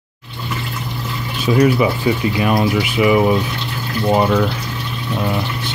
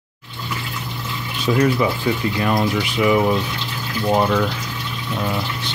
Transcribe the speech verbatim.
So here's about fifty gallons or so of water. Uh,